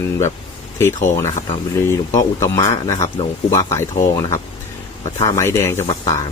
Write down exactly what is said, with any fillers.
แบบเททองนะครับมีหลวงพ่ออุตตมะนะครับหลวงปู่บาสายทองนะครับวัดท่าไม้แดงจังหวัดตาก